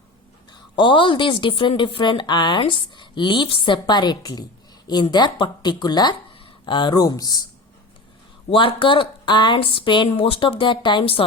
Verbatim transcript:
All these different different ants live separately in their particular uh, rooms. Worker ants spend most of their time